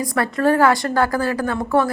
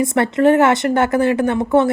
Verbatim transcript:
means മറ്റുള്ളവർ കാശുണ്ടാക്കുന്നതായിട്ട് നമുക്കും അങ്ങനെ